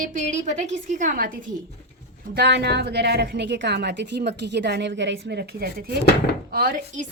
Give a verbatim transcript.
ये पेड़ी पता है किसकी काम आती थी? दाना वगैरह रखने के काम आती थी, मक्की के दाने वगैरह इसमें रखे जाते थे। और इस